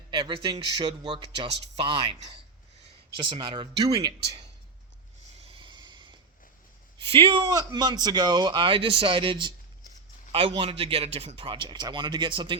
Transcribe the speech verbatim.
everything should work just fine. It's just a matter of doing it. Few months ago, I decided I wanted to get a different project. I wanted to get something